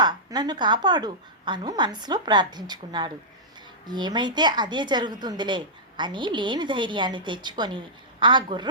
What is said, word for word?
నన్ను కాపాడు అను మనసులో ప్రార్థించుకున్నాడు. ఏమైతే అదే జరుగుతుందిలే అని లేని ధైర్యాన్ని తెచ్చుకొని ఆ గుర్రం